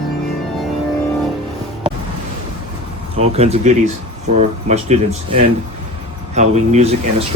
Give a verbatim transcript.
all kinds of goodies for my students, and Halloween music and a